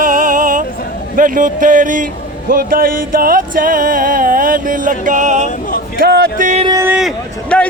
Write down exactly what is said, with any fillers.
ਮੈਨੂੰ ਤੇਰੀ ਖੁਦਾਈ ਦਾ ਚੈਨ ਲੱਗਾ, ਖਾਤਰ ਵੀ ਨਹੀਂ